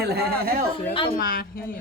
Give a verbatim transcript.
แล้วเสือก็มาที่